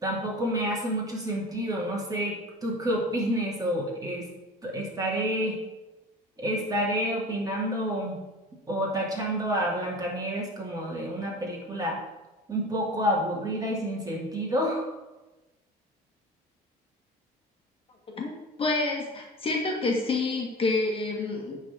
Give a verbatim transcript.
tampoco me hace mucho sentido. No sé tú qué opines o est- estaré, estaré opinando o tachando a Blancanieves como de una película un poco aburrida y sin sentido. Pues siento que sí, que